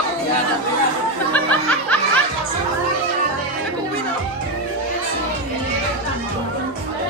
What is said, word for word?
(no speech)